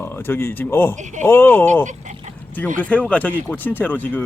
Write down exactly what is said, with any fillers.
어, 저기 지금 어, 어, 어. 지금 그 새우가 저기 꽂힌 채로 지금